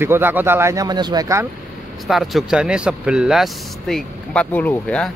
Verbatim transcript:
Di kota-kota lainnya menyesuaikan. Start Jogja ini sebelas empat puluh ya.